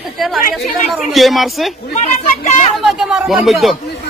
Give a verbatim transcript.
কে মারছে?